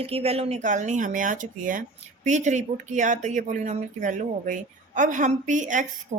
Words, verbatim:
की वैल्यू निकालनी हमें आ चुकी है। पी थ्री पुट किया तो ये पॉलिनोमियल की वैल्यू हो गई। अब हम पी एक्स को